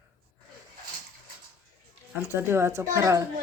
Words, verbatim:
आमचा देवाचा फराळ